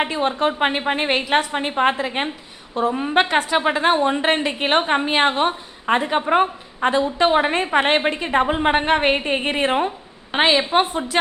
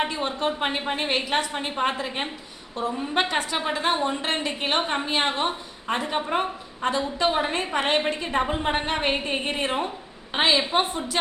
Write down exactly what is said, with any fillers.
வாட்டி work out பண்ணி பண்ணி வெயிட் லாஸ் பண்ணி பார்த்துருக்கேன். ரொம்ப கஷ்டப்பட்டு தான் ஒன்று ரெண்டு கிலோ கம்மியாகும். அதுக்கப்புறம் அதை விட்ட உடனே பழையபடிக்கு டபுள் மடங்காக வெயிட் எகிரிடும். ஆனால் எப்போ ஃபுட்